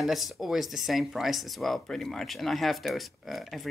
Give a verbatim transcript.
And that's always the same price as well, pretty much. And I have those uh, every